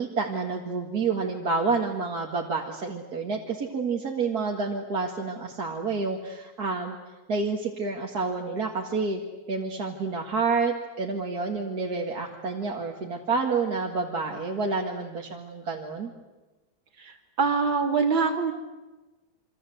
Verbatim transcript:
kita na nagvi-view halimbawa ng mga babae sa internet. Kasi kung minsan may mga gano'ng klase ng asawa, eh, yung, um, nai-insecure ang asawa nila kasi meron siyang hina-heart, alam mo yon, yung nire-reactan niya or fina-follow na babae. Wala naman ba siyang gano'n? Ah, wala akong